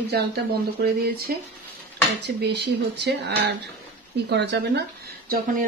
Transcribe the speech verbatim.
জালটা বন্ধ করে দিয়েছি, হচ্ছে বেশি হচ্ছে আর ই করা যাবে না। যখন